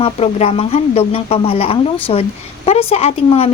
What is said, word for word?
mga programang handog ng pamahalaang lungsod para sa ating mga